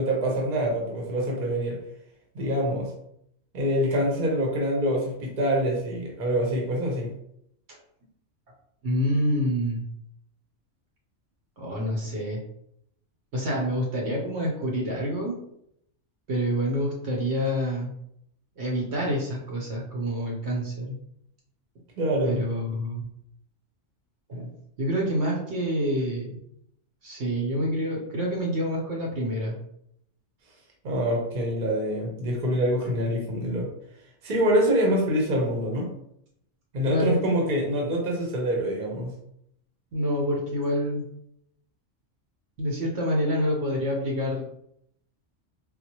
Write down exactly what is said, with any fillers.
te va a pasar nada, porque se lo vas a prevenir. Digamos, el cáncer lo crean los hospitales y algo así, pues así. Mm, oh, no sé. O sea, me gustaría como descubrir algo, pero igual me gustaría evitar esas cosas como el cáncer. Claro. Pero yo creo que más que... Sí, yo me creo, creo que me quedo más con la primera. Ah, ok, la de descubrir algo genial y difundirlo. Sí, igual eso haría más feliz al mundo, ¿no? En la otra es Claro, como que no, no te haces el héroe, digamos. no, porque igual de cierta manera no lo podría aplicar